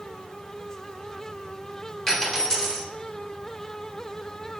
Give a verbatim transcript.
(no speech)